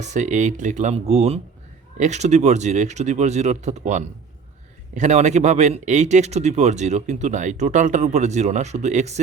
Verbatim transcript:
আছে এইট লিখলাম গুণ x to the power zero, x to the power zero অর্থাৎ ওয়ান। এখানে অনেকে ভাবেন eight x to the power zero, কিন্তু না, এই টোটালটার উপরে জিরো না, শুধু এক্স